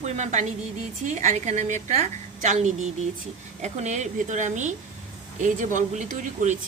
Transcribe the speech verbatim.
পরিমাণ পানি দিয়ে দিয়েছি আর এখানে আমি একটা চালনি দিয়ে দিয়েছি। এখন এর ভেতরে আমি এই যে বলগুলি তৈরি করেছি